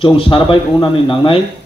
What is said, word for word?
जों सारबाइव उनानै नांनाय